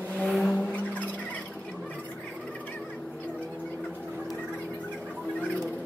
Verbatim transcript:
(no speech)